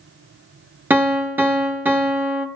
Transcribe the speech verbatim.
(no speech)